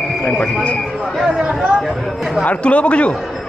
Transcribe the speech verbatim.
আমি পাঠিয়ে দিচ্ছি। আর তুলে দেবো কিছু?